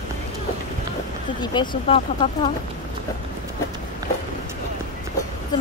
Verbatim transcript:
自己背书包，啪啪啪。